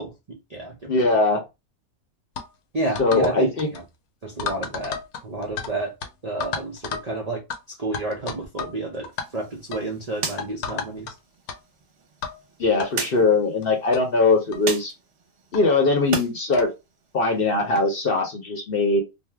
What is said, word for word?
Yeah. Yeah. Yeah. So yeah, I think there's a lot of that. A lot of that uh, sort of kind of like schoolyard homophobia that crept its way into nineties comedies. Yeah, for sure. And like, I don't know if it was, you know, then when you start finding out how the sausage is made,